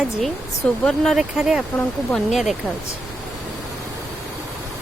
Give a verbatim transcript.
आज सुवर्णरेखा रे आपन को बन्या देखा